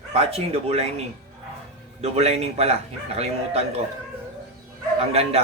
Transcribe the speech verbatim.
Patching, double lining. Double lining pala. Nakalimutan ko. Ang ganda.